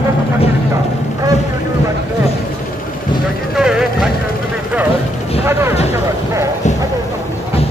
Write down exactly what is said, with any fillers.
여기도 관련 중에서 차도를 오셔가지고 차도를